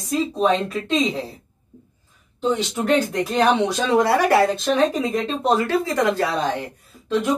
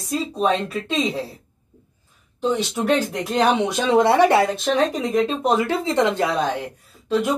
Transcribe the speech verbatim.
ऐसी क्वांटिटी है। तो स्टूडेंट्स देखिए, यहाँ मोशन हो रहा है ना, डायरेक्शन है कि निगेटिव पॉजिटिव की तरफ जा रहा है। तो जो